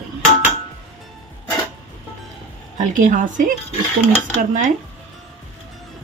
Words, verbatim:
हल्के हाथ से इसको मिक्स करना है।